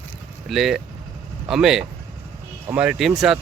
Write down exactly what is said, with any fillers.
એટલે અમે અમારી ટીમ સાથે